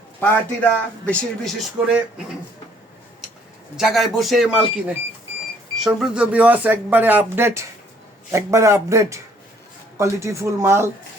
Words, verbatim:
পাহাটিরা বিশেষ বিশেষ করে জায়গায় বসে মাল কিনে। সম্প্রতি ভিউয়ার্স একবারে আপডেট একবারে আপডেট কোয়ালিটিফুল মাল